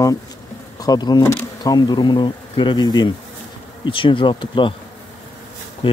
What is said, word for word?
Kadronun tam durumunu görebildiğim için rahatlıkla